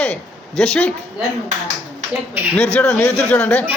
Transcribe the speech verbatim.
జస్విక్ మీరు చూడండి మీరు ఇద్దరు చూడండి